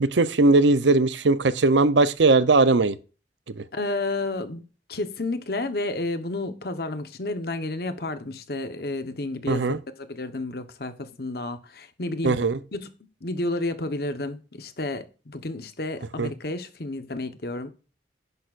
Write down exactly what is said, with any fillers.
Bütün filmleri izlerim, hiç film kaçırmam. Başka yerde aramayın gibi. Eee, kesinlikle ve eee, bunu pazarlamak için de elimden geleni yapardım işte eee, dediğin gibi Hı yazı hı. yazabilirdim blog sayfasında, ne Hı bileyim hı. YouTube videoları yapabilirdim işte bugün işte Hı hı. Amerika'ya şu filmi izlemeye gidiyorum